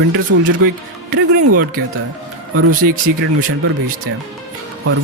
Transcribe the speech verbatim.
Winter soldier को एक triggering word कहता है और उसे एक सीक्रेट मिशन पर भेजते हैं।